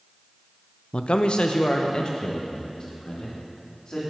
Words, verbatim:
Well, Gummy says you are an educated man, Mister Quentin. Says